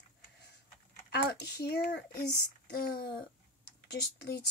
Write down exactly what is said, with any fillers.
out here is the just leads